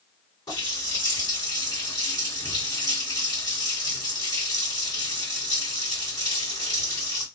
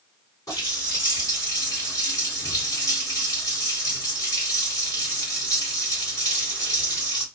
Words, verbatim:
(no speech)